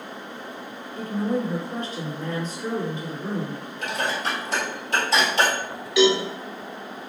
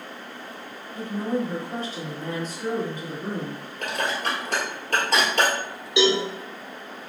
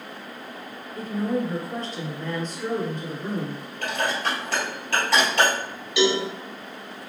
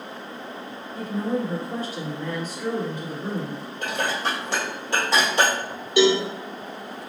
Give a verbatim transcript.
Ignoring her question, the man strode into the room.